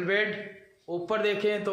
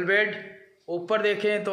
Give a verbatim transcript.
bed ऊपर देखें तो